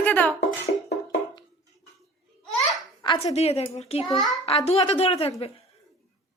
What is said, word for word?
দাও। আচ্ছা দিয়ে দেখবো কি কর, আর দু হাতে ধরে থাকবে।